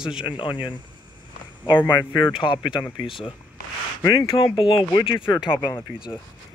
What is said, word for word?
sausage and onion are my favorite toppings on the pizza. Leave a comment below which your favorite topping on the pizza.